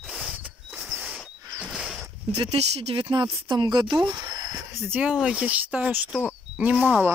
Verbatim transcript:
В две тысячи девятнадцатом году сделала, я считаю, что немало.